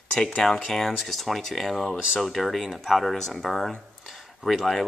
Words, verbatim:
take down cans because twenty-two ammo is so dirty and the powder doesn't burn reliably.